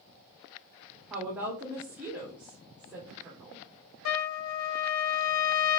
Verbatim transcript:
How about the mosquitoes? Said the Colonel.